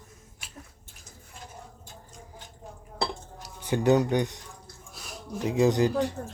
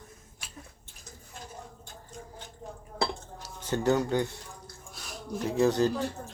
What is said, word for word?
Sit down, please. Take your seat.